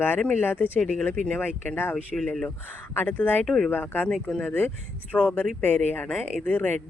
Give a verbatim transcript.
ഉപകാരമില്ലാത്ത ചെടികൾ പിന്നെ വയ്ക്കേണ്ട ആവശ്യമില്ലല്ലോ. അടുത്തതായിട്ട് ഒഴിവാക്കാൻ നിൽക്കുന്നത് സ്ട്രോബെറി പേരയാണ്. ഇത് റെഡ്